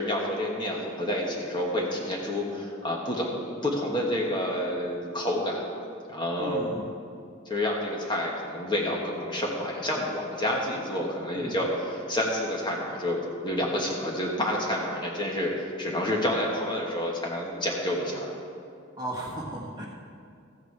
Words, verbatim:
要和这个面混合在一起的时候，会体现出啊、呃、不同不同的这个口感，然后就是让这个菜可能味道更升华一点。像我们家自己做，可能也就三四个菜码，就有了不起了，就八个菜码，那真是只能是招待朋友的时候才能讲究一下。哦，